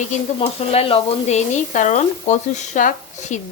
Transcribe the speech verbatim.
আমি কিন্তু মশলায় লবণ দেইনি, কারণ কচুর শাক সিদ্ধ